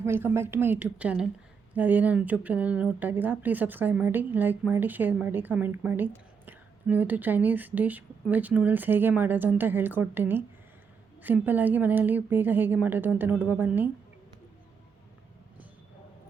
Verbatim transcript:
Welcome back to my YouTube channel. ಯಾವುದೇ ನನ್ನ YouTube channel ನೋಡ್ತಾ ಇದ್ದೀರಾ, ಪ್ಲೀಸ್ ಸಬ್ಸ್ಕ್ರೈಬ್ ಮಾಡಿ, ಲೈಕ್ ಮಾಡಿ, ಶೇರ್ ಮಾಡಿ, ಕಮೆಂಟ್ ಮಾಡಿ. ನಾನು ಇವತ್ತು ಚೈನೀಸ್ ಡಿಶ್ ವೆಜ್ ನೂಡಲ್ಸ್ ಹೇಗೆ ಮಾಡೋದು ಅಂತ ಹೇಳ್ಕೊಡ್ತೀನಿ. ಸಿಂಪಲ್ಲಾಗಿ ಮನೆಯಲ್ಲಿ ಬೇಗ ಹೇಗೆ ಮಾಡೋದು ಅಂತ ನೋಡುವ ಬನ್ನಿ.